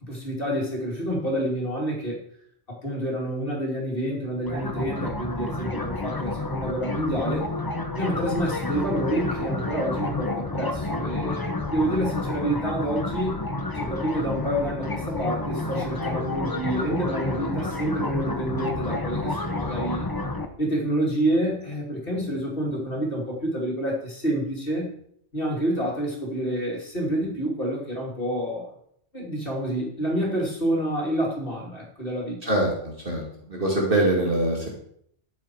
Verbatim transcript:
possibilità di essere cresciuto un po' dalle mie nonne che appunto erano una degli anni venti, una degli anni trenta, quindi ad esempio hanno fatto la seconda guerra mondiale, mi hanno trasmesso dei valori che ancora oggi mi porto appresso e devo dire la sincera verità ad oggi, soprattutto da un paio d'anni a questa parte, sto cercando di rendere la mia vita sempre meno dipendente da quelle che sono magari le tecnologie, eh, perché mi sono reso conto che una vita un po' più, tra virgolette, "semplice" mi ha anche aiutato a riscoprire sempre di più quello che era un po', eh, diciamo così, la mia persona, il lato umano, ecco, della vita. Certo, certo, le cose belle nella sì.